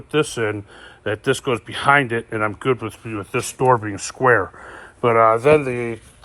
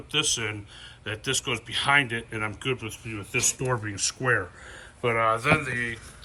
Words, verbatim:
this in, that this goes behind it, and I'm good with, with this door being square. But uh, then the